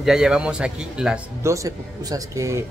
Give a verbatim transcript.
Ya llevamos aquí las doce pupusas que